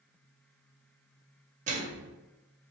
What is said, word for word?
(no speech)